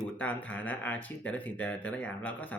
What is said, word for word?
อยู่ตามฐานะอาชีพแต่ละสิ่งแต่ละแต่ละอย่างเราก็สามารถ